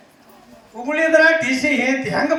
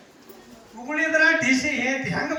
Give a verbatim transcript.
ಉಗುಳಿದ್ರ T C ಹೆಂಗ್